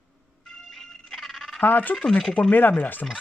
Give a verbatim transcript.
あー、ちょっとね、ここメラメラしてます